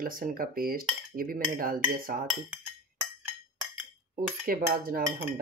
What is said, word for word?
लहसुन का पेस्ट ये भी मैंने डाल दिया साथ ही। उसके बाद जनाब हम